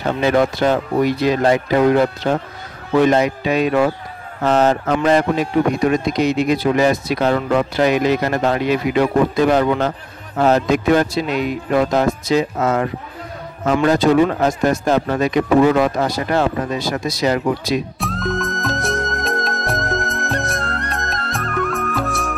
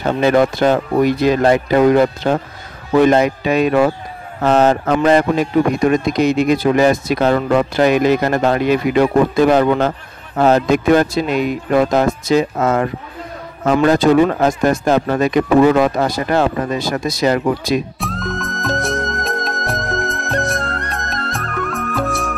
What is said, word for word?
সামনে রথটা, ওই যে লাইটটা, ওই রথটা, ওই লাইটটাই রথ। আর আমরা এখন একটু ভিতরের দিকে এই দিকে চলে আসছি, কারণ রথটা এলে এখানে দাঁড়িয়ে ভিডিও করতে পারবো না। আর দেখতে পাচ্ছেন এই রথ আসছে, আর আমরা চলুন আস্তে আস্তে আপনাদেরকে পুরো রথ আসাটা আপনাদের সাথে শেয়ার করছি।